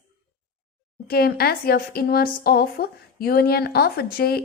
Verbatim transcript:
came as F inverse of union of J